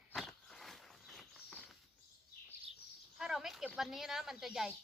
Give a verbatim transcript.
ถ้าเราไม่เก็บวันนี้นะมันจะใหญ่